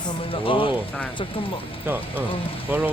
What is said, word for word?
잠깐만. 오. 아, 잠깐만. 자, 어. 어. 바로